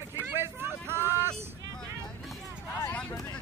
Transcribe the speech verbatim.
Keep Wes to the pass.